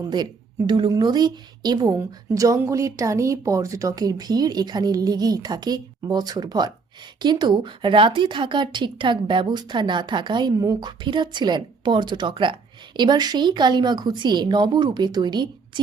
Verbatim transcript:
মন্দির, ডুলুং নদী এবং জঙ্গলের টানে পর্যটকের ভিড় এখানে লেগেই থাকে বছরভর। কিন্তু রাতে থাকার ঠিকঠাক ব্যবস্থা না থাকায় মুখ ফেরাচ্ছিলেন পর্যটকরা। এবার সেই কালিমা ঘুচিয়ে নবরূপে তৈরি